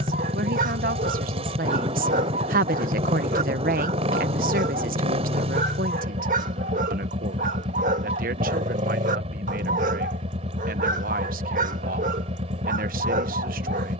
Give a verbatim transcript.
where he found officers and slaves, habited according to their rank and the services to which they were appointed. On a quote, that their children might not be made a prey, and their wives carried off, and their cities destroyed,